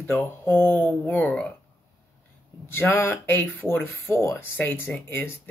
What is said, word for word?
the whole world. John eight forty-four, Satan is